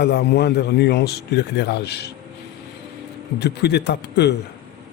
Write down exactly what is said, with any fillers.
à la moindre nuance de l'éclairage. Depuis l'étape E,